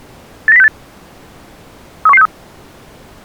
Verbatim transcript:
(no speech)